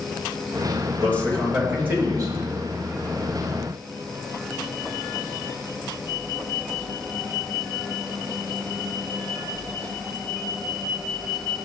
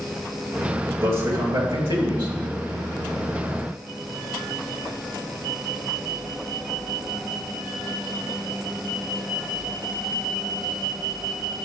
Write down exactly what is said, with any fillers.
Thus the combat continues.